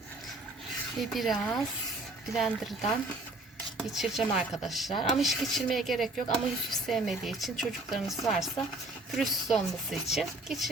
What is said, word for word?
Ve biraz blenderdan geçireceğim arkadaşlar. Ama hiç geçirmeye gerek yok. Ama Yusuf sevmediği için, çocuklarınız varsa pürüzsüz olması için geçir.